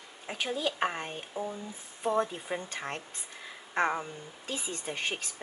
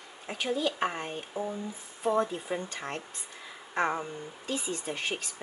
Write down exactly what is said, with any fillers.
Actually I own four different types. Um, this is the Shakespeare